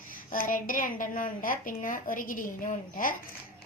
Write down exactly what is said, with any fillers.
Red രണ്ടെണ്ണം ഉണ്ട്, പിന്നെ ഒരു ഗ്രീനും ഉണ്ട്.